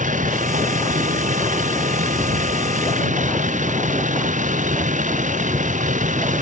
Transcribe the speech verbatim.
(no speech)